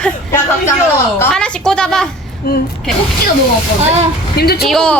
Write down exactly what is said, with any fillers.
야 각자 하나 하나씩 꽂아봐. 응. 꼭지가 너무 아까운데? 어. 님들 이거